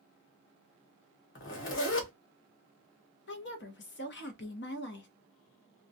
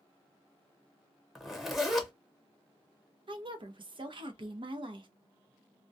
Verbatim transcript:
I never was so happy in my life.